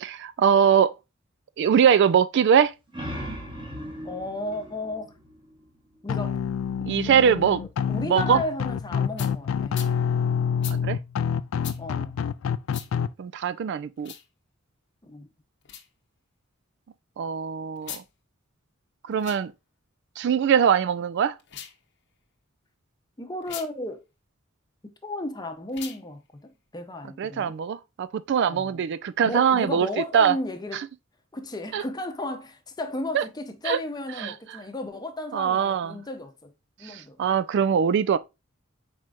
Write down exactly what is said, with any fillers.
어, 우리가 이걸 먹기도 해? 어, 어, 우리가 이 새를 먹, 먹어? 우리나라에서는 잘 안 먹는 것 같아. 아, 그래? 어, 그럼 닭은 아니고, 음. 어, 그러면 중국에서 많이 먹는 거야? 이거를 보통은 잘 안 먹는 것 같거든? 내가 아, 그래? 잘 안 알기로는. 먹어? 아, 보통은 안 어. 먹는데 이제 극한 뭐, 상황에 누가 먹을 수 있다? 먹었다는 얘기를, 그치. 극한 상황, 진짜 굶어 죽기 직전이면 먹겠지만, 이걸 먹었다는 사람을 아직 본 아, 적이 없어. 한 번도. 아, 그러면 오리도